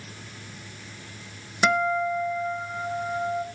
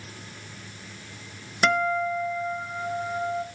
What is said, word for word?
(no speech)